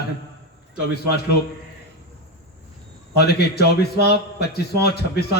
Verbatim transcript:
चौबीसवां श्लोक और देखिए चौबीसवां, पच्चीसवां और छब्बीसवां